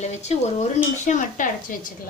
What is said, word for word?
வச்சு ஒரு ஒரு நிமிஷம் மட்டும் அடைச்சி வச்சுக்கலாம்.